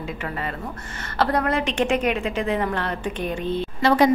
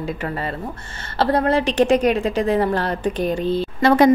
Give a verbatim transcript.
കണ്ടിട്ടുണ്ടായിരുന്നു. അപ്പോൾ നമ്മൾ ടിക്കറ്റൊക്കെ എടുത്തിട്ട് ഇത് നമ്മൾ അകത്ത് കയറി. നമുക്ക്